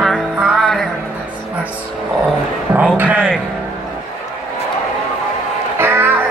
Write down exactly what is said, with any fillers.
My heart and my soul. Okay.